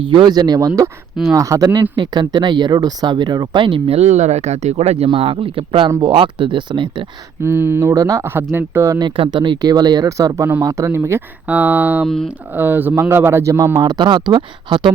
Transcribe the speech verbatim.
ಯೋಜನೆ ಒಂದು ಹದಿನೆಂಟನೇ ಕಂತಿನ ಎರಡು ಸಾವಿರ ರೂಪಾಯಿ ನಿಮ್ಮೆಲ್ಲರ ಖಾತೆ ಕೂಡ ಜಮಾ ಆಗಲಿಕ್ಕೆ ಪ್ರಾರಂಭವಾಗ್ತದೆ ಸ್ನೇಹಿತರೆ. ನೋಡೋಣ, ಹದಿನೆಂಟನೇ ಕಂತನ್ನು ಕೇವಲ ಎರಡು ಸಾವಿರ ರೂಪಾಯಿನೂ ಮಾತ್ರ ನಿಮಗೆ ಮಂಗಳವಾರ ಜಮಾ ಮಾಡ್ತಾರೆ ಅಥವಾ ಹತ್ತೊಂಬತ್ತು